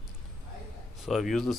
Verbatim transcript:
So I've used the